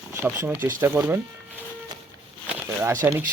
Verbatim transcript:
সবসময় চেষ্টা করবেন রাসায়নিক